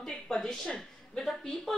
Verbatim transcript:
position with the people